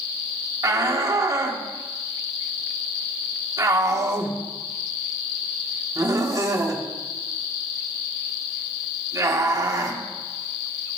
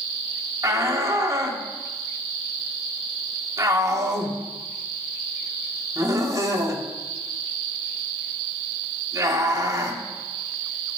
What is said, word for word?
(no speech)